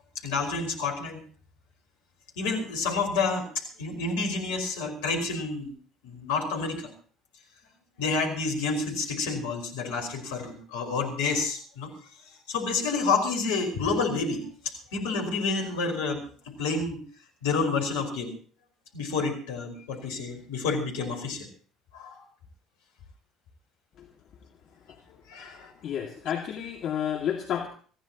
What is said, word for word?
and also in Scotland. Even some of the indigenous uh, tribes in North America, they had these games with sticks and balls that lasted for uh, or days. You know, so basically, hockey is a global baby. People everywhere were uh, playing their own version of game before it, uh, what we say, before it became official. Yes, actually, uh, let's talk.